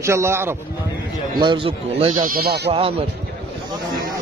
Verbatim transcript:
ان شاء الله اعرف. الله يرزقكم، الله يجعل صباحكم عامر.